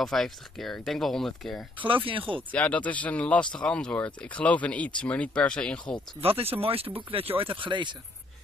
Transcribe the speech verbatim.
Al vijftig keer. Ik denk wel honderd keer. Geloof je in God? Ja, dat is een lastig antwoord. Ik geloof in iets, maar niet per se in God. Wat is het mooiste boek dat je ooit hebt gelezen?